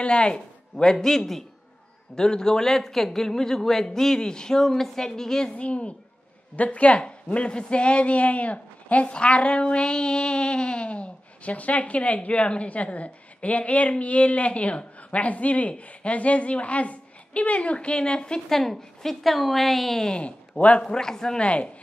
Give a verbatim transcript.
لاي وديدي دولة جولاتك قلمدك وديدي شو مسالي قاسيني دتك ملفس هذه هاي هس حرامي شخشاكل الجوا مش هي العير ميلا وحسيري هزازي وحس لمنو كاينه فتن فتن واي والكو حسن هاي